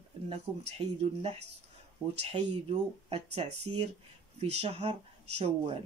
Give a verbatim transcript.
أنكم تحيدوا النحس وتحيدوا التعسير في شهر شوال.